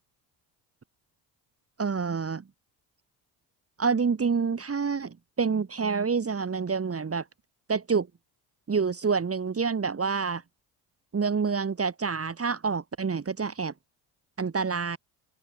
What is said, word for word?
เอ่อ เอาจริง ๆ ถ้าเป็น Paris อะค่ะ มันจะเหมือนแบบกระจุกอยู่ส่วนหนึ่งที่มันแบบว่า เมือง ๆ จ๋า ๆ ถ้าออกไปหน่อยก็จะแอบอันตราย